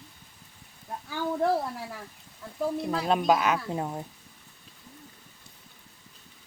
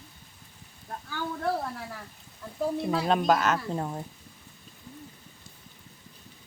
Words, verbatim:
เอาเด้ออันนั้นน่ะอันโตมีมันลำบากพี่น้องเอ้ย